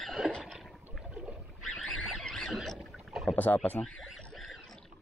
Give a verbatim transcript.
Papasapas, no?